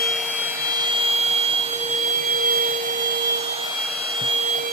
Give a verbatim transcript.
(no speech)